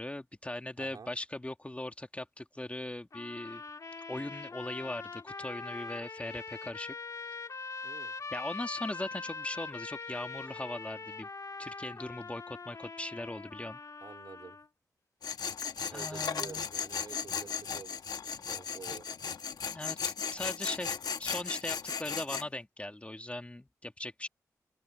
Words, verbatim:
Bir tane de Aha. başka bir okulla ortak yaptıkları bir oyun olayı vardı. Kutu oyunu ve F R P karışık. Hmm. Ya ondan sonra zaten çok bir şey olmadı. Çok yağmurlu havalardı. Bir Türkiye'nin durumu boykot boykot bir şeyler oldu biliyorsun. Anladım. Evet, sadece şey son işte yaptıkları da Van'a denk geldi. O yüzden yapacak bir şey